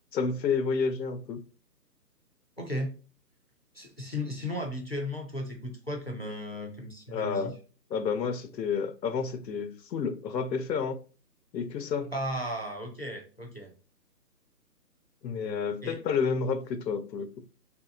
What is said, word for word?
Ça me fait voyager un peu. Ok. Si- si- Sinon, habituellement, toi, t'écoutes quoi comme, euh, comme style de Ah, musique? ah bah moi, c'était avant, c'était full rap F R, hein, et que ça. Ah, ok, ok. Mais euh, peut-être pas Et le même rap que toi, pour le coup.